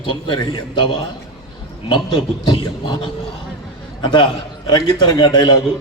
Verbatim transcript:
ತೊಂದರೆ ಎಂದವ ಮಂದ ಬುದ್ಧಿಯ ಮಾನವ ಅಂತ ರಂಗಿತರಂಗ ಡೈಲಾಗು.